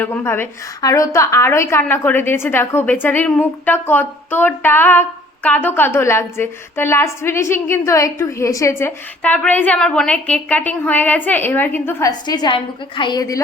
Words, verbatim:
এরকমভাবে। আর ও তো আরোই কান্না করে দিয়েছে, দেখো বেচারির মুখটা কতটা কাদো কাদো লাগছে। তো লাস্ট ফিনিশিং কিন্তু একটু হেসেছে। তারপরে এই যে আমার বোনের কেক কাটিং হয়ে গেছে, এবার কিন্তু ফার্স্টে জাইম্বুকে খাইয়ে দিল।